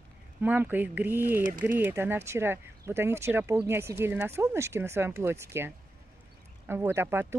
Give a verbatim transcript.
Мамка их греет, греет. Она вчера, вот они вчера полдня сидели на солнышке на своем плотике. Вот, а потом